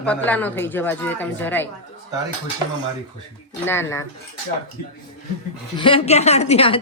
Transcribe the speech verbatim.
પતલા નો થઈ જવા જોઈએ તમે જરાય. તારી ખુશીમાં મારી ખુશી. ના ના ક્યાં